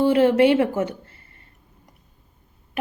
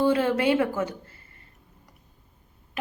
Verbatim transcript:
ಚೂರು ಬೇಯಬೇಕು ಅದು.